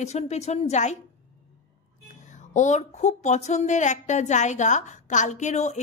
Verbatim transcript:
পেছন পেছন যাই। ওর খুব পছন্দের একটা জায়গা, কালকেরও